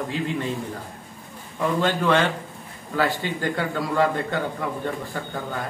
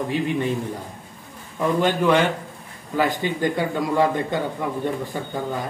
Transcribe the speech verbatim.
अभी भी नहीं मिला है और वह जो है प्लास्टिक देकर डमोला देकर अपना गुजर बसर कर रहा है।